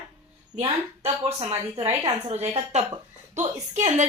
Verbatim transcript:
ध्यान, तप और समाधि, तो राइट आंसर हो जाएगा तप। तो इसके अंदर